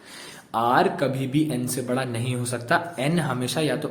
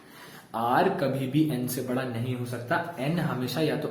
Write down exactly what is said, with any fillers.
Are कभी भी N से बड़ा नहीं हो सकता। एन हमेशा या तो